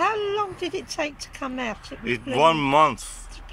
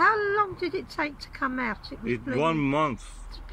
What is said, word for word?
How long did it take to come out? It was it one month.